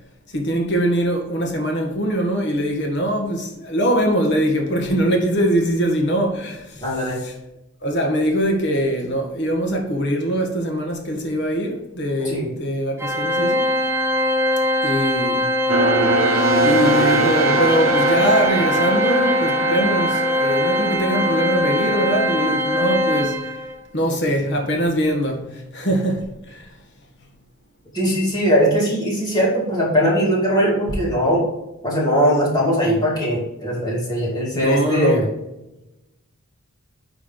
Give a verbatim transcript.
si tienen que venir una semana en junio, ¿no? Y le dije, no, pues, luego vemos, le dije, porque no le quise decir si sí o si no. Ándale. O sea, me dijo de que no, íbamos a cubrirlo estas semanas que él se iba a ir de, sí. de vacaciones y eso. Y, y pero pues ya regresando, pues vemos, eh, no creo que tengan problema en venir, ¿verdad? Y le dije, no, pues, no sé, apenas viendo. Sí, sí, sí, es que sí, sí es cierto, pues apenas viendo qué rollo, porque no, o sea, no, no estamos ahí para que el, el, el ser no, este... No.